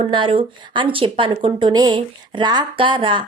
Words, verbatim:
ఉన్నారు అని చెప్పి అనుకుంటూనే రా అక్క రా,